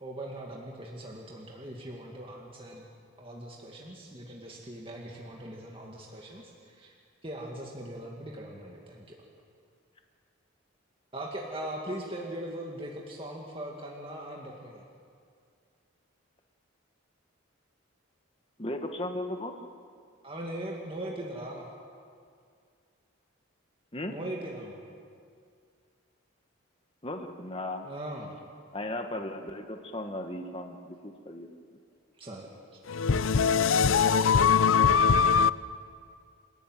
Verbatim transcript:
Over not అన్ని questions అడుగుతూ ఉంటాడు. If you want to answer all those questions you can just key back. If you want to listen all those questions ఈ answers మీరు వినాలనుకుంటే ఇక్కడ ఉండండి. Thank you. Okay, please play beautiful breakup song for కన్నా and breakup song ఎందుకు ఆమె నువ్వు అయిపోయిందిరా నువ్వు అయిపోయిందా చెప్తున్నా అయినా పర్లేదు. బ్రేకప్ సాంగ్ అది ఈ song this is for you. సరే